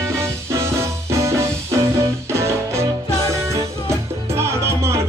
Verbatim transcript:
(no speech)